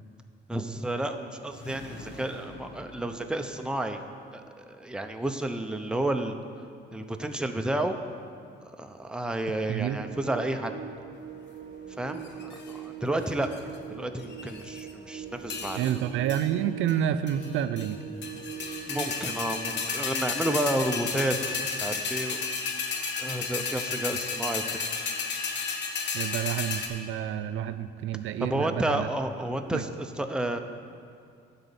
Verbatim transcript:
بس لا مش قصدي يعني الذكاء، لو الذكاء الصناعي يعني وصل اللي هو البوتنشال بتاعه، هي يعني مهم. هيفوز على اي حد، فاهم؟ دلوقتي لا، دلوقتي ممكن مش مش نافس مع ال... حلو، يعني يمكن في المستقبل يمكن. ممكن اه ممكن لما يعملوا بقى روبوتات مش عارف ايه آه، زي فيها ذكاء اصطناعي وكده. يبقى الواحد المفروض بقى الواحد ممكن يبدأ طب هو يقرأ انت بقى. هو انت است... است... آه،